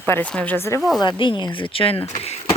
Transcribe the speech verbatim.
Перець ми вже зривали, а дині, звичайно,